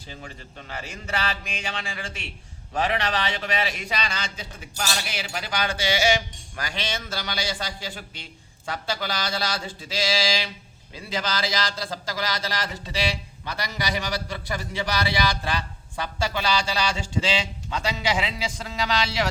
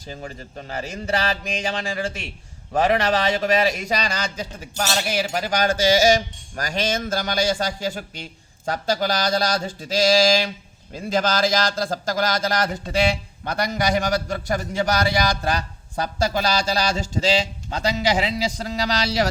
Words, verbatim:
శివుడు చెప్తున్నారు. ఇంద్రాగ్నేయమనిరుతి వరుణ వాయుకుబేర ఈశానాద్యష్ట దిక్పాలకైర్ పరిపాలతే మహేంద్రమలయ సహ్యశుక్తి సప్తకులాజలాధిష్ఠితే వింధ్యపారయాత్ర సప్తకులాచలాధిష్ఠితే మతంగ హిమవద్వృక్ష వింధ్యపారయాత్ర సప్తకులాచలాధిష్ఠితే మతంగ హిరణ్యశృంగమాల్య